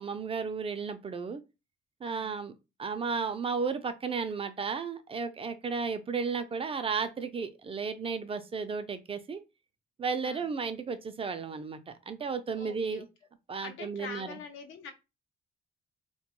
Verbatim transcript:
అమ్మమ్మ గారు ఊరెళ్ళినప్పుడు ఆహ్, ఆహ్, మా మా ఊరు పక్కనే అనమాట. ఎక్ ఎక్కడ ఎప్పుడెళ్ళినా కూడా రాత్రికి లేట్ నైట్ బస్సు ఏదోకటెక్కేసి బయలుదేరి ఆ! మా ఇంటికొచ్చేసేవాళ్ళం అనమాట. అంటే ఓ తొమ్మిది ఓకే. ఓకే. ప అంటే తొమ్మిదిన్నర ట్రావెల్ అనేది న